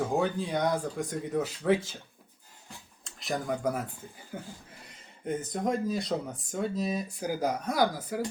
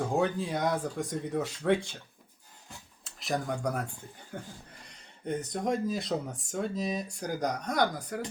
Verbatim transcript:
Сьогодні я записую відео швидше. Ще нема дванадцятої. Сьогодні, що в нас? Сьогодні середа. Гарна середа.